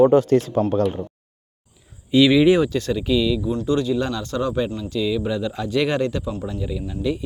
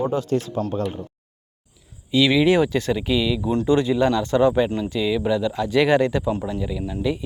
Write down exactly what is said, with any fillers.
Photos తీసి పంపగలరు. ఈ వీడియో వచ్చేసరికి గుంటూరు జిల్లా నరసరావుపేట నుంచి బ్రదర్ అజయ్ గారు అయితే పంపడం జరిగిందండి.